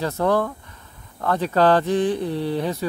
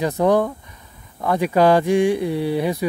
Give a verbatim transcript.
그래서 아직까지 해수